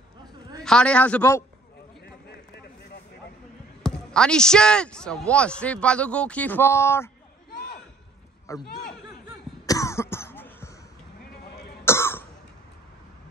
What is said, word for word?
Hardy has the ball. And he shoots! And what a save by the goalkeeper.